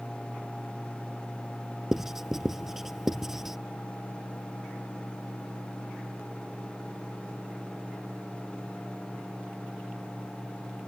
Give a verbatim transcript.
(no speech)